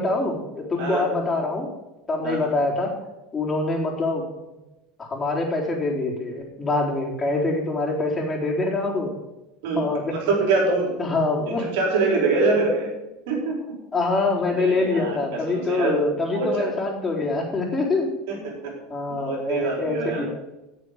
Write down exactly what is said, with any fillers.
तुमको हाँ। बता रहा हूँ, तब नहीं हाँ। बताया था। उन्होंने मतलब हमारे पैसे दे दिए थे, बाद में कहे थे कि तुम्हारे पैसे मैं दे दे रहा हूँ। और हम्म, मतलब क्या तुम हाँ चुपचाप से लेके थे क्या जा करके? हाँ मैंने ले अरे लिया यार था, तभी कसम से यार, तो तभी बहुत तो मैं अच्छा। शांत हो गया। हाँ बहुत ऐ- तेज आदमी हो ऐसे यार। किया।